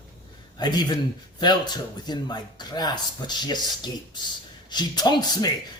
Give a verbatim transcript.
I've even felt her within my grasp, but she escapes. She taunts me